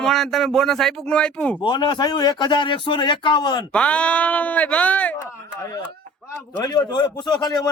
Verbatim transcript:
તમે બોનસ આપ્યું કે નું આપ્યું? બોનસ આવ્યું એક હજાર એકસો ને એકાવન. ભાઈ ભાઈ પૂછો ખાલી.